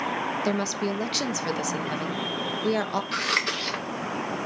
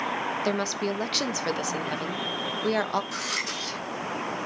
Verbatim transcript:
There must be elections for this in heaven. We are all...